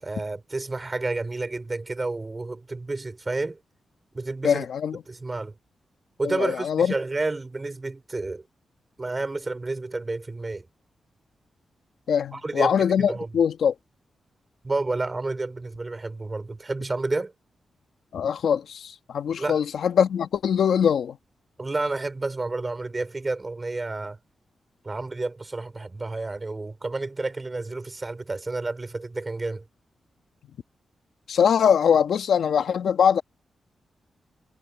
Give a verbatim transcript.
آه، بتسمع حاجة جميلة جدا كده وبتتبسط، فاهم؟ بتتبسط فاهم انا. بتسمع له. ايوه وتامر ايوه انا حسني برضه. شغال بنسبة آه، معاه مثلا بنسبة أربعين في المية. فاهم. عمرو دياب وعمرو كده ده ما كده بابا. بحبوش طبعا. بابا لا، عمرو دياب بالنسبة لي بحبه برضه. تحبش عمرو دياب؟ آه خالص ما بحبوش لا خالص، احب اسمع كل دول اللي هو. لا، أنا أحب أسمع برضه عمرو دياب. في كانت أغنية لعمرو دياب بصراحة بحبها يعني، وكمان التراك اللي نزله في الساحل بتاع السنة اللي قبل اللي فاتت ده كان جامد. بصراحه هو بص انا بحب بعض